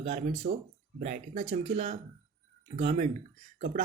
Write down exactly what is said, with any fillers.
garment so bright, इतना चमकीला garment कपड़ा